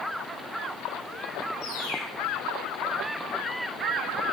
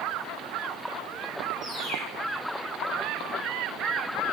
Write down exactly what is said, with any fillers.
(no speech)